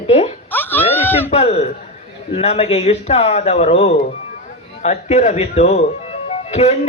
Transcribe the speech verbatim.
Very simple. ನಮಗೆ ಇಷ್ಟ ಆದವರು ಹತ್ತಿರವಿದ್ದು ಕೆನ್ನೆ